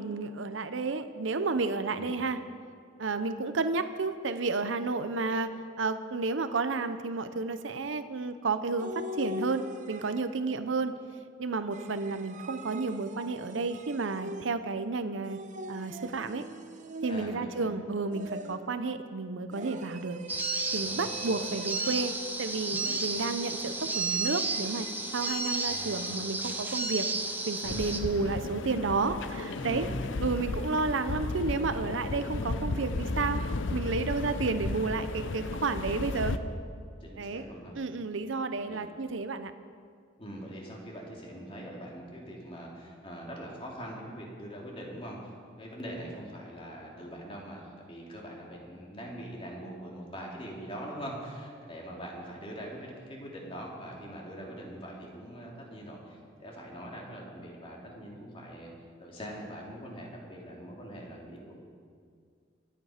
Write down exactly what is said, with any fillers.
Ừm, ở lại đây ấy, nếu mà mình ở lại đây ha, ờ, mình cũng cân nhắc chứ, tại vì ở Hà Nội mà, ờ, nếu mà có làm thì mọi thứ nó sẽ, ừm, có cái hướng phát triển hơn, mình có nhiều kinh nghiệm hơn. Nhưng mà một phần là mình không có nhiều mối quan hệ ở đây khi mà theo cái ngành, à, à, sư phạm ấy, thì mình ra À. trường ừ, mình phải có quan hệ thì mình mới có thể vào được, thì mình bắt buộc phải về quê, tại vì mình đang nhận trợ cấp của nhà nước. Nếu mà sau hai năm ra trường mà mình không có công việc, mình phải đền bù lại số tiền đó. Đấy, ừ, mình cũng lo lắng lắm chứ nếu mà ở lại đây không có công việc thì sao? Mình lấy đâu ra tiền để bù lại cái cái khoản đấy bây giờ? Chính Đấy, xác luôn đó. ừm, ừm, lý do đấy là như thế bạn ạ. Ừm, vậy thì sau khi bạn chia sẻ mình thấy ở bạn cái việc mà, à, rất là khó khăn trong cái việc đưa ra quyết định, đúng hông? Cái vấn đề này không phải là từ bạn đâu, mà là tại vì cơ bản là bạn đang bị ràng buộc bởi một vài cái điều gì đó, đúng hông? Để mà bạn phải đưa ra cái quyết cái quyết định đó, và khi mà đưa ra quyết định như vậy thì cũng, ơ, tất nhiên rồi, sẽ phải nói ra rất là vụng về và tất nhiên cũng phải rời xa một vài cái mối quan hệ, đặc biệt là cái mối quan hệ là người yêu.